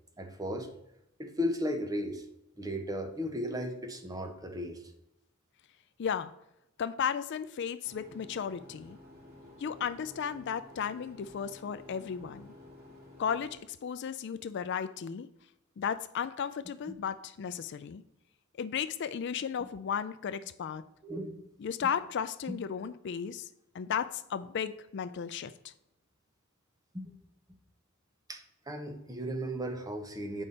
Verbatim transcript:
At first, it feels like race. Later, you realize it's not a race. Yeah, comparison fades with maturity. You understand that timing differs for everyone. College exposes you to variety that's uncomfortable but necessary. It breaks the illusion of one correct path. You start trusting your own pace, and that's a big mental shift. And you remember how seniors